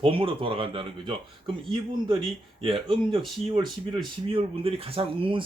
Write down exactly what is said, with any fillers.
봄으로 돌아간다는 거죠. 그럼 이분들이 예, 음력 시월, 십일월, 십이월 분들이 가장 응운